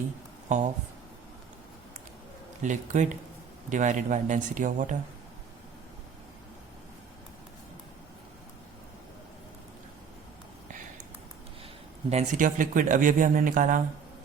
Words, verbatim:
of liquid divided by density of water. Density of liquid अभी अभी हमने निकाला